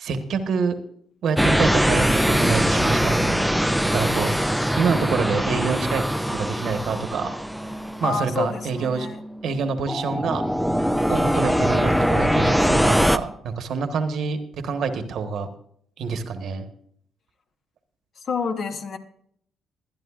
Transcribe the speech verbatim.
接客をやってみたいと思います。だからこう、今のところで営業に近いことができないかとか、まあそああ、れかそうです営業ね。営業のポジションがインテリアデザインのところに近いかとか、なんかそんな感じで考えていった方がいいんですかね。そうですね。